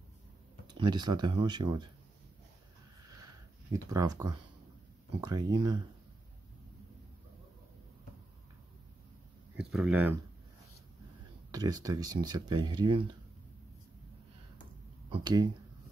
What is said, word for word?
Надіслати гроші, от. Відправка. Україна. Відправляємо триста вісімдесят п'ять гривень. Окей.